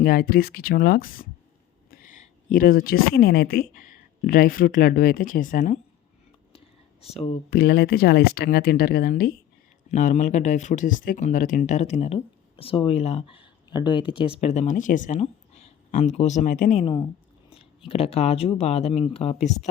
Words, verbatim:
Gayatri's kitchen vlogs. ఈరోజు వచ్చేసి నేనైతే డ్రై ఫ్రూట్ లడ్డు అయితే చేశాను. సో పిల్లలైతే చాలా ఇష్టంగా తింటారు కదండి. నార్మల్గా డ్రై ఫ్రూట్స్ ఇస్తే కొందరు తింటారు, తినరు. సో ఇలా లడ్డు అయితే చేసి పెడదామని చేశాను. అందుకోసం అయితే నేను ఇక్కడ కాజు, బాదం, ఇంకా పిస్తా